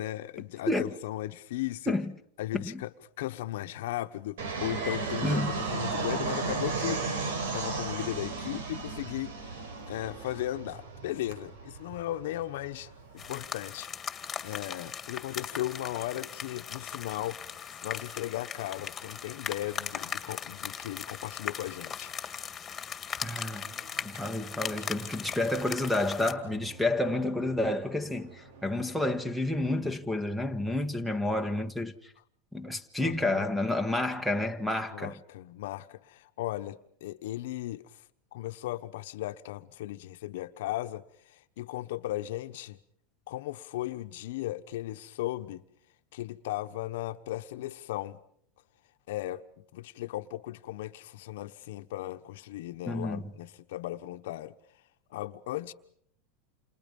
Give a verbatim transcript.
A atenção é difícil, às vezes ca- cansa mais rápido, ou então tem muita performance grande, mas acabou que estava como líder da equipe e consegui é, fazer andar. Beleza, isso não é, o- nem é o mais importante. É, o que aconteceu uma hora que, no final, na hora de entregar a cara, você não tem ideia do, do co- do que ele compartilhou com a gente. Fala aí, fala aí, que que desperta curiosidade, tá? Me desperta muita curiosidade, porque assim, é como você falou, a gente vive muitas coisas, né? Muitas memórias, muitas. Fica, Aham. na- na- marca, né? Marca. Marca, marca. Olha, e- ele f- começou a compartilhar que estava muito feliz de receber a casa e contou pra gente como foi o dia que ele soube que ele estava na pré-seleção. É, vou te explicar um pouco de como é que funciona assim para construir, né, lá Uhum. nesse trabalho voluntário. Algo- Antes